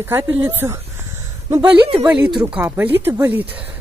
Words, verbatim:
Капельницу. Ну, болит и болит рука, болит и болит.